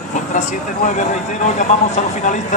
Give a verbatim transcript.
Contra siete nueve, reitero, llamamos a los finalistas.